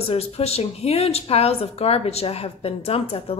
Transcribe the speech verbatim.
Bulldozers pushing huge piles of garbage that have been dumped at the